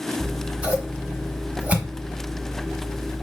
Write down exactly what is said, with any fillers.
(no speech)